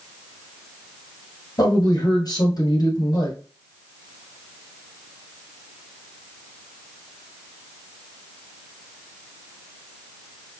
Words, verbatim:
Probably heard something you didn't like.